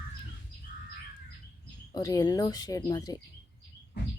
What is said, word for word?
ஒரு yellow shade மாதிரி.